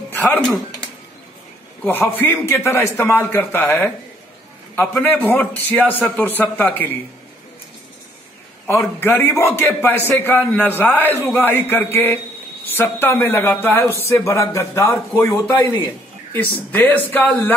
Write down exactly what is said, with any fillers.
धर्म को हफीम की तरह इस्तेमाल करता है अपने वोट, सियासत और सत्ता के लिए, और गरीबों के पैसे का नाजायज उगाही करके सत्ता में लगाता है, उससे बड़ा गद्दार कोई होता ही नहीं है इस देश का।